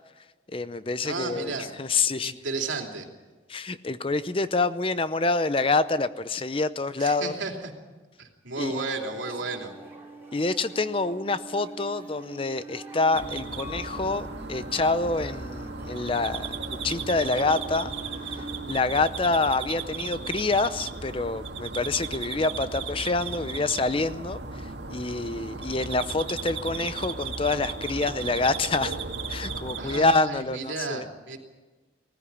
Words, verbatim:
Eh, me parece Ah, que mira, sí. interesante. El conejito estaba muy enamorado de la gata, la perseguía a todos lados. Muy Y, bueno, muy bueno. y de hecho tengo una foto donde está el conejo echado en, en la cuchita de la gata. La gata había tenido crías, pero me parece que vivía pataperreando, vivía saliendo. Y, y en la foto está el conejo con todas las crías de la gata, como Ay, cuidándolo, no sé. mirá, mirá.